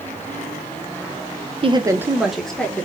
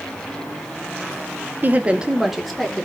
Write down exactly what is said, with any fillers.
He had been too much expected